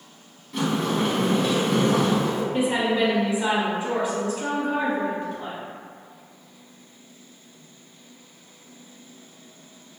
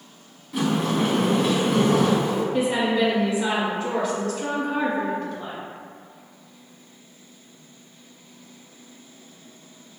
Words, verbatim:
His having been in the asylum with Jorce was a strong card for him to play.